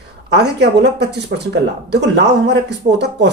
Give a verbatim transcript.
आगे क्या बोला, पच्चीस परसेंट का लाभ। देखो लाभ हमारा किस पे होता है,